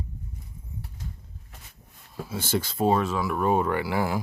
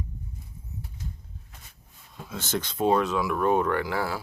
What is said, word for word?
The six four is on the road right now.